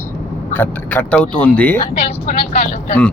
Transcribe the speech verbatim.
cut cut అవుతుంది తెలుసుకున్నాక